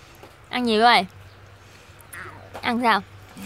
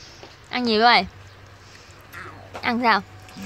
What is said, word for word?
Ăn nhiều rồi. Ăn sao?